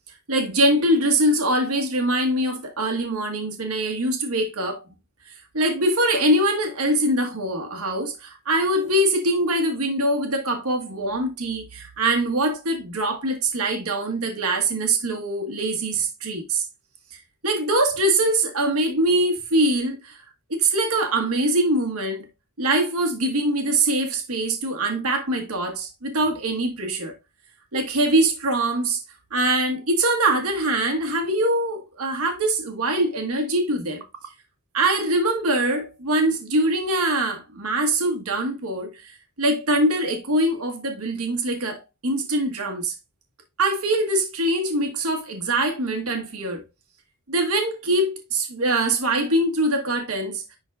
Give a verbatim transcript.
Like gentle drizzles always remind me of the early mornings when I used to wake up. Like before anyone else in the ho- house, I would be sitting by the window with a cup of warm tea and watch the droplets slide down the glass in a slow, lazy streaks. Like those drizzles uh, made me feel it's like an amazing moment. Life was giving me the safe space to unpack my thoughts without any pressure, like heavy storms. And it's on the other hand, have you uh, have this wild energy to them. I remember once during a massive downpour, like thunder echoing off the buildings like a instant drums. I feel this strange mix of excitement and fear. The wind kept sw- uh, swiping through the curtains,